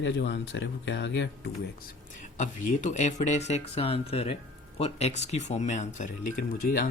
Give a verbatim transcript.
जो आंसर है वो क्या आ गया, टू एक्स। अब ये तो एफ डैश एक्स का आंसर है और एक्स की फॉर्म में आंसर है, लेकिन मुझे